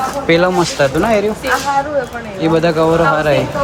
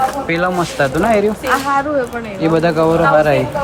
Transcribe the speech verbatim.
પેલા મસ્ત હતું ને એર્યું એ બધા કવરો હારા.